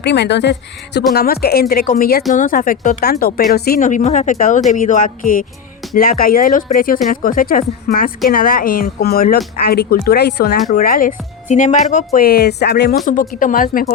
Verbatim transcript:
prima. Entonces supongamos que entre comillas no nos afectó tanto, pero sí nos vimos afectados debido a que la caída de los precios en las cosechas, más que nada en como en la agricultura y zonas rurales. Sin embargo, pues hablemos un poquito más mejor